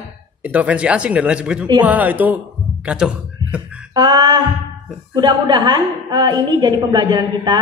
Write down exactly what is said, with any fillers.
intervensi asing dan lain sebagainya. Iya. Wah, itu kacau. Uh, mudah-mudahan uh, ini jadi pembelajaran kita.